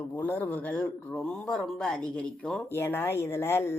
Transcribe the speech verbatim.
உணர்வுகள் ரொம்ப ரொம்ப அதிகரிக்கும். ஏன்னா இதுல